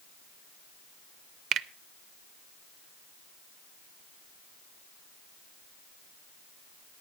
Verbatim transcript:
(no speech)